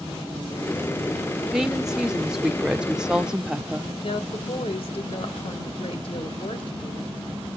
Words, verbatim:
Clean and season the sweetbreads with salt and pepper. Now the boys did not find a great deal of work to do.